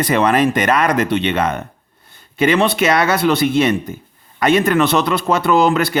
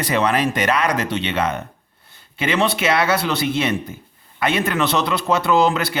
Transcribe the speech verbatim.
se van a enterar de tu llegada. Queremos que hagas lo siguiente. Hay entre nosotros cuatro hombres que